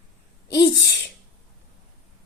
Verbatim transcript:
iç